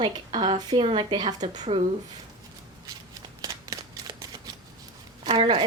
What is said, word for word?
like uh, feeling like they have to prove. I don't know.